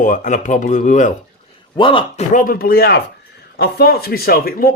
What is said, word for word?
And I probably will. Well, I probably have. I thought to myself, it looked